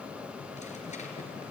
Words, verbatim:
(no speech)